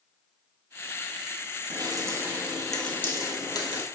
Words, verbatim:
(no speech)